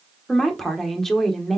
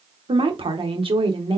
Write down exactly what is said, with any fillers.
For my part, I enjoy it immensely.